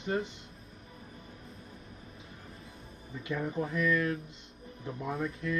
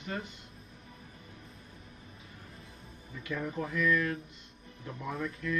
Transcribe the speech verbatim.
This mechanical hands, demonic hands.